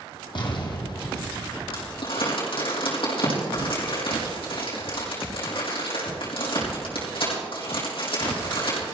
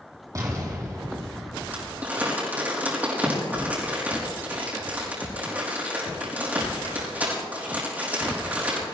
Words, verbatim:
(no speech)